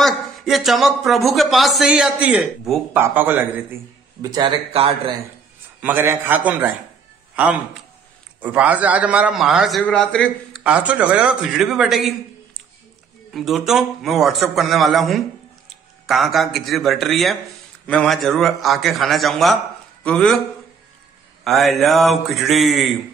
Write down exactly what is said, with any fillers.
ये चमक प्रभु के पास से ही आती है। भूख पापा को लग रही थी, बेचारे काट रहे हैं, मगर यहाँ खा कौन रहा है? हम उपवास से आज हमारा महाशिवरात्रि, आज तो जगह जगह खिचड़ी भी बटेगी। दोस्तों मैं व्हाट्सएप करने वाला हूँ कहाँ कहाँ खिचड़ी बट रही है, मैं वहां जरूर आके खाना चाहूंगा क्योंकि आई लव खिचड़ी।